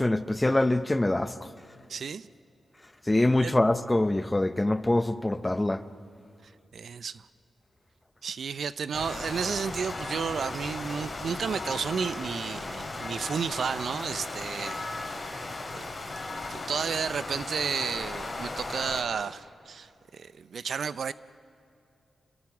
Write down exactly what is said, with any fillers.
En especial la leche me da asco. ¿Sí? Sí, mucho asco, viejo, de que no puedo soportarla. Eso. Sí, fíjate, no, en ese sentido, pues yo a mí nun- nunca me causó ni, ni, ni fu ni fa, ¿no? Este, todavía de repente me toca eh, echarme por ahí